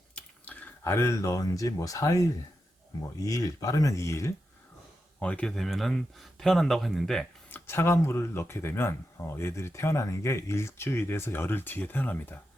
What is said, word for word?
알을 넣은 지 뭐 사 일, 뭐 이 일, 빠르면 이 일 어, 이렇게 되면은 태어난다고 했는데, 차가운 물을 넣게 되면 어, 얘들이 태어나는 게 일주일에서 열흘 뒤에 태어납니다.